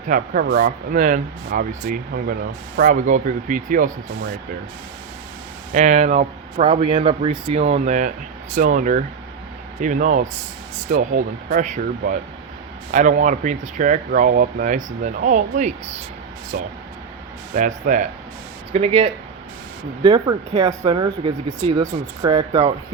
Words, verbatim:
top cover off, and then obviously I'm gonna probably go through the P T O since I'm right there, and I'll probably end up resealing that cylinder, even though it's still holding pressure. But I don't want to paint this tractor all up nice and then oh, it leaks. So that's that. It's gonna get different cast centers because you can see this one's cracked out here.